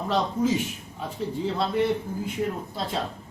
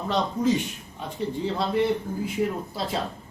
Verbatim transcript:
আমরা পুলিশ আজকে যেভাবে পুলিশের অত্যাচার